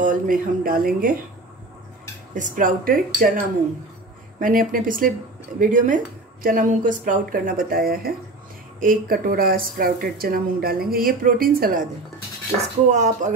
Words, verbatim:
Bowl में हम डालेंगे स्प्राउटेड चना मूंग। मैंने अपने पिछले वीडियो में चना मूंग को स्प्राउट करना बताया है। एक कटोरा स्प्राउटेड चना मूंग डालेंगे। ये प्रोटीन सलाद है, इसको आप